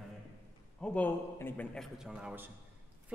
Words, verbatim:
Hobo en ik ben Egbert-Jan Lauwersen.